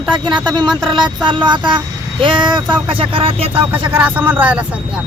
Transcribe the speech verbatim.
टाकीन आता मी मंत्रालयात चाललो, आता हे चौकशा करा ते चौकशा करा असं म्हणून राहिला सर. त्या